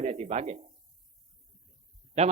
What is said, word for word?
ભાગે